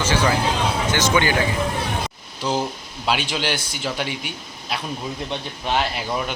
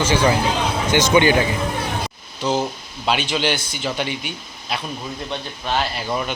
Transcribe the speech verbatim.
শেষ হয়নি, শেষ করি এটাকে। তো বাড়ি চলে এসেছি যথারীতি, এখন ঘড়িতে বাজে প্রায় এগারোটা